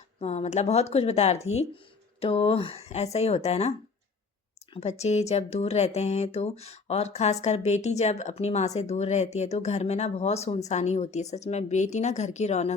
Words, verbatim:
मतलब बहुत कुछ बता रही थी। तो ऐसा ही होता है ना, बच्चे जब दूर रहते हैं तो, और ख़ासकर बेटी जब अपनी माँ से दूर रहती है तो घर में ना बहुत सुनसानी होती है। सच में बेटी ना घर की रौनक